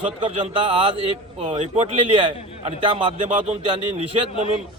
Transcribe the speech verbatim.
सत्कर जनता आज एक एकवटलेली आहे आणि त्या माध्यमातून त्यांनी निषेध म्हणून